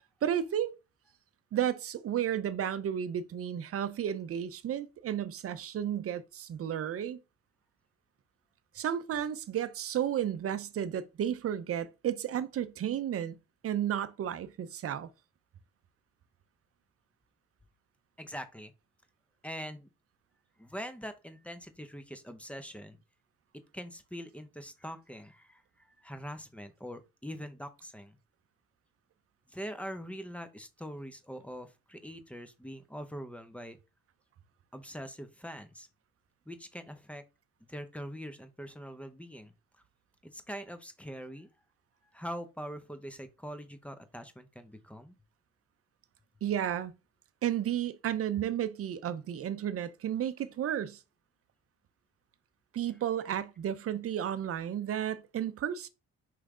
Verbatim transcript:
But I think that's where the boundary between healthy engagement and obsession gets blurry. Some plans get so invested that they forget it's entertainment and not life itself. Exactly. And when that intensity reaches obsession, it can spill into stalking, harassment, or even doxing. There are real life stories o- of creators being overwhelmed by obsessive fans, which can affect their careers and personal well being. It's kind of scary how powerful the psychological attachment can become. Yeah, and the anonymity of the internet can make it worse. People act differently online than in person.